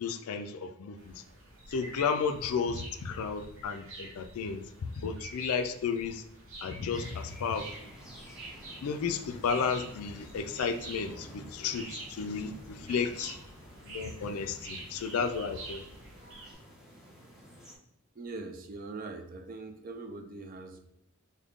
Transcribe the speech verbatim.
those kinds of movies. So glamour draws the crowd and entertains, but real life stories are just as powerful. Movies could balance the excitement with truth to re- reflect more honesty. So that's what I think. Yes, you're right. I think everybody has